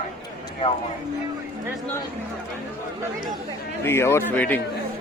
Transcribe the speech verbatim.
Three hours waiting.